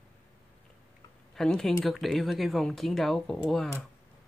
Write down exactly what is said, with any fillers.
Thánh khiên cực địa với cái vòng chiến đấu của